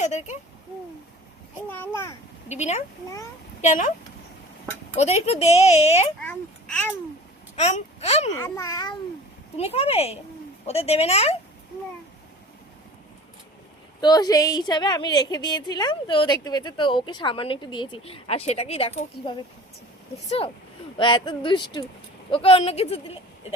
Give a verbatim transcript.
এদেরকে দিবি না কেন? ওদের একটু দে। আম আম তুমি খাবে, ওদের দেবে না? তো সেই হিসাবে আমি রেখে দিয়েছিলাম, তো দেখতে পেয়েছে, তো ওকে সামান্য একটু দিয়েছি। আর সেটাকেই দেখো কিভাবে খাচ্ছে, দেখছো? ও এত দুষ্টু, ওকে অন্য কিছু দিলে